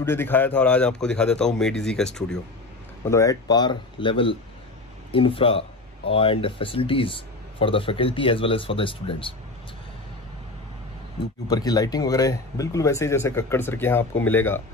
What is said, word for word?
Studio दिखाया था और आज आपको दिखा देता हूँ मेड इजी का स्टूडियो। मतलब at par level infra and facilities for the faculty as well as for the students. ऊपर की लाइटिंग वगैरह बिल्कुल वैसे ही जैसे कक्कड़ सर के यहाँ आपको मिलेगा।